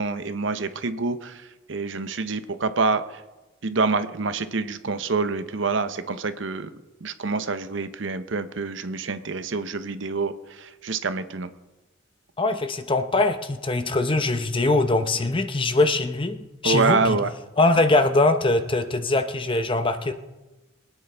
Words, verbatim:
et moi j'ai pris goût et je me suis dit pourquoi pas, je dois m'a- m'acheter du console et puis voilà, c'est comme ça que je commence à jouer et puis un peu un peu je me suis intéressé aux jeux vidéo jusqu'à maintenant. Ah ouais, fait que c'est ton père qui t'a introduit aux jeux vidéo, donc c'est lui qui jouait chez lui, chez vous, Ouais, puis ouais. en le regardant, te, te, te dit, OK, je vais, je vais embarquer.